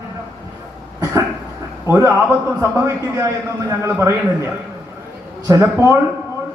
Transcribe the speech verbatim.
ഒരു ആപത്തും സംഭവിക്കില്ല എന്നൊന്നും ഞങ്ങൾ പറയുന്നില്ല. ചിലപ്പോൾ